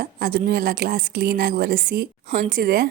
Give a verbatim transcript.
ಅದನ್ನು ಎಲ್ಲ ಗ್ಲಾಸ್ ಕ್ಲೀನಾಗಿ ಒರೆಸಿ ಹೊಂಚಿದೆ.